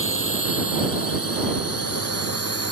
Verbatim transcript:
(no speech)